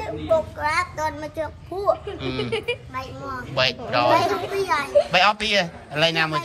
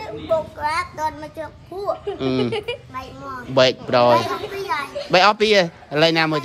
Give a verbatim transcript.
bột cá toàn mà chụp phua. Bảy mò. Bảy rồi. Bảy áo pia. Bảy áo pia. Lấy nào mà